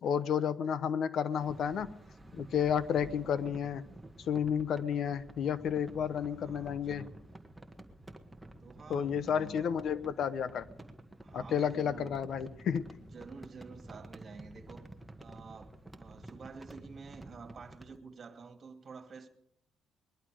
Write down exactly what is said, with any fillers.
और जो जो अपना हमने करना होता है ना, कि यार ट्रैकिंग करनी है, स्विमिंग करनी है, या फिर एक बार रनिंग करने जाएंगे, तो, हाँ, तो ये सारी चीजें मुझे भी बता दिया कर। हाँ, अकेला अकेला कर रहा है भाई। जरूर जरूर साथ में जाएंगे। देखो सुबह जैसे कि मैं पाँच बजे उठ जाता हूँ तो थोड़ा फ्रेश